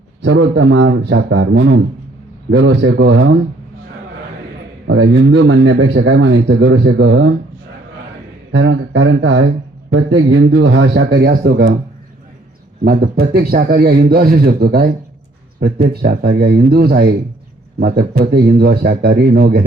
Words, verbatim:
सर्वोत्तम शाकाहार म्हणून गर्वशेकोहम. बघा, हिंदू म्हणण्यापेक्षा काय म्हणायचं, गर्वशेकोहम. कारण कारण काय, प्रत्येक हिंदू हा शाकाहारी असतो का? मात्र प्रत्येक शाकाहारी हा हिंदू असू शकतो काय? प्रत्येक शाकाहारी हा हिंदूच आहे, मात्र प्रत्येक हिंदू हा शाकाहारी नो.